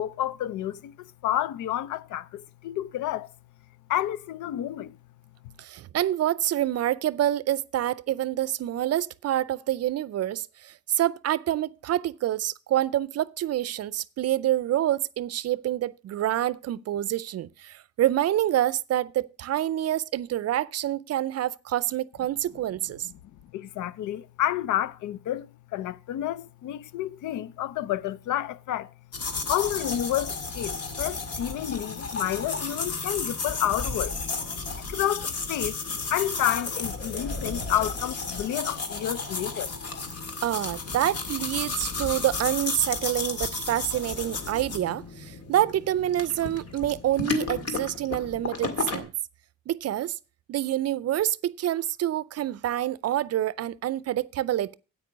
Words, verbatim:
scope of the music is far beyond our capacity to grasp any single moment. And what's remarkable is that even the smallest part of the universe, subatomic particles, quantum fluctuations, play their roles in shaping that grand composition, reminding us that the tiniest interaction can have cosmic consequences. Exactly, and that interconnectedness makes me think of the butterfly effect on the universe scale, where seemingly minor events can ripple outward across space and time, influencing outcomes billions of years later. Ah, that leads to the unsettling but fascinating idea that determinism may only exist in a limited sense because the universe becomes to combine order and unpredictability.